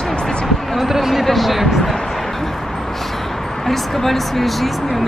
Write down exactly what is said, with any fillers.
Кстати, он трохи даже, кстати. Рисковали своей жизнью.